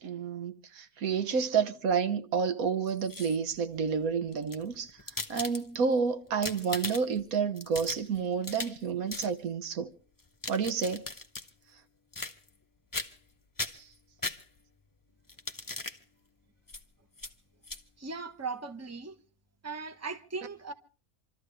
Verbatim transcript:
mm, creatures that are flying all over the place, like delivering the news. And though I wonder if they're gossip more than humans, I think so. What do you say? Yeah, probably. And I think uh,